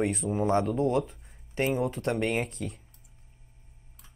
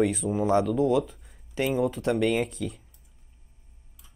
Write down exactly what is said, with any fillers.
Dois, um no lado do outro. Tem outro também aqui.